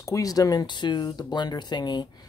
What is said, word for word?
squeezed them into the blender thingy,